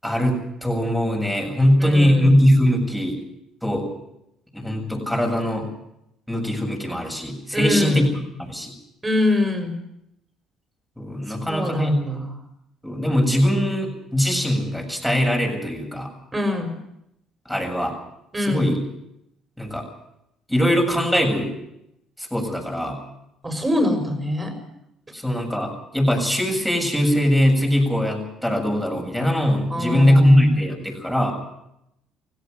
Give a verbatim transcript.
あると思うね。本当に向き不向きと、本当体の向き不向きもあるし、精神的にもあるし、うん。うんなかなかね、そうなんだ。でも自分自身が鍛えられるというか、うん。あれは、すごうん。い、なんか、いろいろ考えるスポーツだから、あ、そうなんだね。そうなんか、やっぱ修正修正で次こうやったらどうだろうみたいなのを自分で考えあてやっていくから、